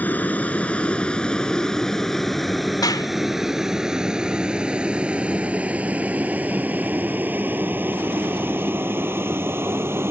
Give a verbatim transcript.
(no speech)